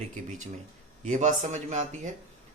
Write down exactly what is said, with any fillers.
के बीच में। ये बात समझ में आती है।